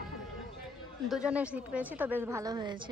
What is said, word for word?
দুজনের সিট পেয়েছি তো বেশ ভালো হয়েছে।